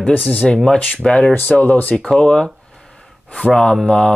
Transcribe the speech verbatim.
This is a much better solo Sequoia from uh,